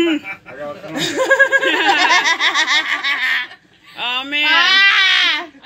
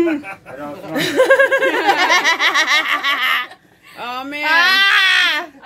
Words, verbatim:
Oh man. Ah!